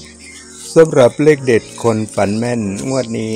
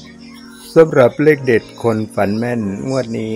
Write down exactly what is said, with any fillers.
สำหรับเลขเด็ดคนฝันแม่นงวดนี้